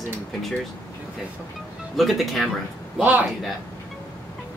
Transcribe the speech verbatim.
in pictures. Okay. Look at the camera. Why? Do that.